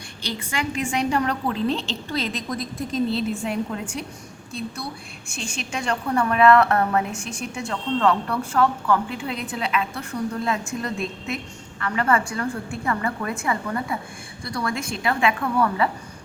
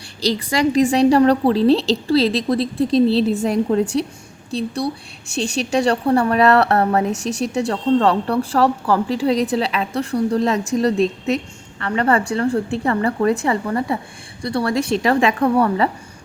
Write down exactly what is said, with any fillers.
Exact ডিজাইনটা আমরা করিনি, একটু এদিক ওদিক থেকে নিয়ে ডিজাইন করেছি। কিন্তু শেষেরটা যখন আমরা মানে শেষেরটা যখন রং টং সব কমপ্লিট হয়ে গেছিলো, এত সুন্দর লাগছিল দেখতে, আমরা ভাবছিলাম সত্যি কি আমরা করেছি আলপনাটা। তো তোমাদের সেটাও দেখাবো আমরা।